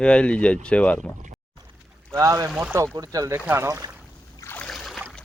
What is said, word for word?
આલી જાય સવારમાં. હવે મોટો કુરચલ દેખાણો